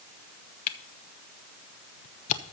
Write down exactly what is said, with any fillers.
(no speech)